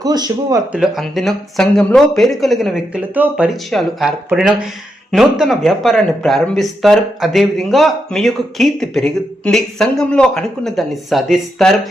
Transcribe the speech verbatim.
కు శుభవార్తలు అందిన, సంఘంలో పేరు కలిగిన వ్యక్తులతో పరిచయాలు ఏర్పడిన, నూతన వ్యాపారాన్ని ప్రారంభిస్తారు. అదేవిధంగా మీ యొక్క కీర్తి పెరుగుతుంది. సంఘంలో అనుకున్న దాన్ని సాధిస్తారు.